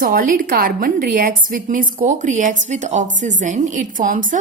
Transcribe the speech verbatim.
solid carbon reacts with means coke reacts with oxygen, it forms a